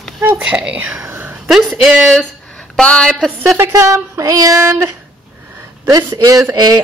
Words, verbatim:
Okay, this is by Pacifica, and this is a